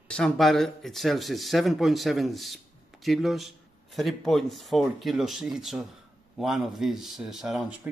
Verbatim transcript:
Some bar itself is seven point seven kilos, three point four kilos each of one of these uh, surround speakers.